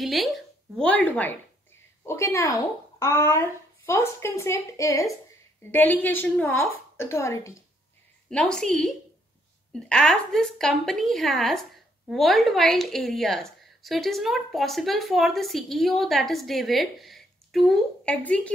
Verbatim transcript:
healing worldwide. Okay, now our first concept is delegation of authority. Now see, as this company has worldwide areas, so it is not possible for the C E O, that is David, to execute